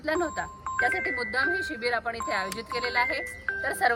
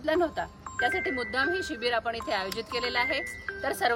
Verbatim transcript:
नव्हता, त्यासाठी मुद्दाम हे शिबिर आपण इथे आयोजित केलेलं आहे. तर सर्व